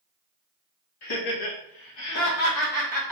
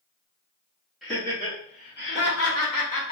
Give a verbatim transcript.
(no speech)